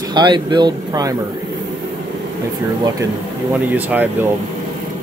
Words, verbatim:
High build primer. If you're looking, you want to use high build.